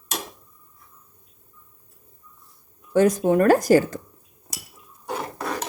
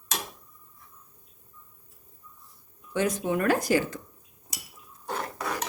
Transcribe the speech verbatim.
ഒരു സ്പൂൺ കൂടെ ചേർത്തു.